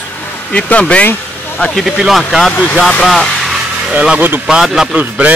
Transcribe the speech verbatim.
E também aqui de Pilão Arcado já para é, Lagoa do Padre, lá para os brechos.